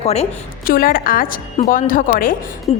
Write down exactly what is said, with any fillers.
করে চুলার আঁচ বন্ধ করে